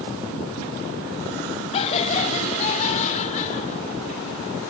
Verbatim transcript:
(no speech)